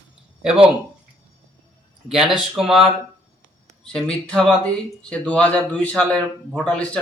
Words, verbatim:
এবং জ্ঞানেশ কুমার সে মিথ্যাবাদী, সে দু হাজার দুই সালের ভোটার লিস্টে